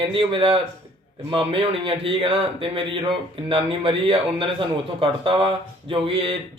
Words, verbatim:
ਕਹਿੰਦੀ ਉਹ ਮੇਰਾ ਮਾਮੇ ਹੋਣੀ ਆ, ਠੀਕ ਹੈ ਨਾ। ਤੇ ਮੇਰੀ ਜਦੋਂ ਨਾਨੀ ਮਰੀ ਆ ਉਹਨਾਂ ਨੇ ਸਾਨੂੰ ਉੱਥੋਂ ਕੱਢਤਾ ਵਾ, ਜੋ ਕਿ ਇਹ